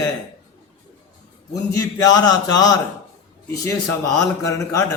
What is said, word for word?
पूंजी प्यार आचार इसे संभाल करन का